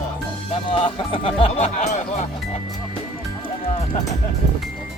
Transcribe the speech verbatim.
ได้บ่เขาบอกหาเลยพ่อ